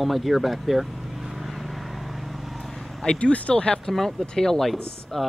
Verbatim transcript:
all my gear back there. I do still have to mount the tail lights. Uh,